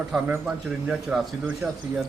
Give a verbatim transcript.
ਅਠਾਨਵੇਂ ਪੰਜ ਚੁਰੰਜਾ ਚੁਰਾਸੀ ਦੋ ਛਿਆਸੀ ਆ